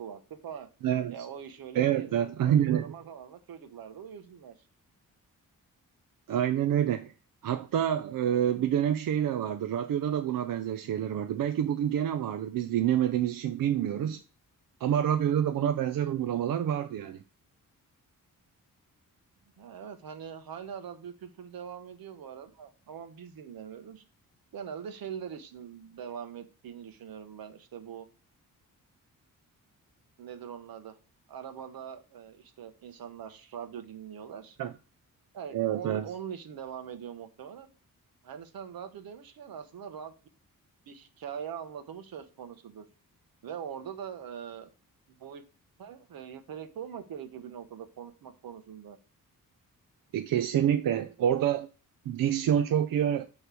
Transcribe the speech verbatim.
vakti falan. Ya Evet. o iş öyle değil. Evet, evet. Aynen Çocukları öyle. masal anlat, çocuklar da uyusunlar. Aynen öyle. Hatta e, bir dönem şey de vardı. Radyoda da buna benzer şeyler vardı. Belki bugün gene vardır. Biz dinlemediğimiz için bilmiyoruz. Ama radyoda da buna benzer uygulamalar vardı yani. Ha, evet, hani hala radyo kültürü devam ediyor bu arada ama biz dinlemiyoruz. Genelde şeyler için devam ettiğini düşünüyorum ben. İşte bu, nedir onun adı? Arabada e, işte insanlar radyo dinliyorlar. Heh, Yani evet, onun, evet. onun için devam ediyor muhtemelen. Hani sen radyo demişken aslında radyo bir hikaye anlatımı söz konusudur. Ve orada da e, bu işte e, yetenekli olmak gerekiyor bir noktada konuşmak konusunda. E, kesinlikle. Orada diksiyon çok iyi